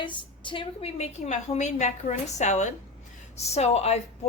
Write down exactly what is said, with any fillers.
Today we're going to be making my homemade macaroni salad. So I've